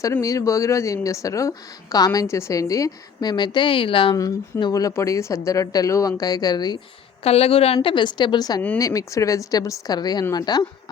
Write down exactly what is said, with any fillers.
మీరు భోగి రోజు ఏం చేస్తారో కామెంట్ చేసేయండి. మేమైతే ఇలా నువ్వుల పొడి, సద్ద రొట్టెలు, వంకాయ కర్రీ, కల్లగూర అంటే వెజిటేబుల్స్ అన్నీ మిక్స్డ్ వెజిటేబుల్స్ కర్రీ అనమాట.